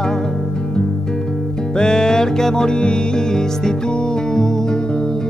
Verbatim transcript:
perché moristi tu.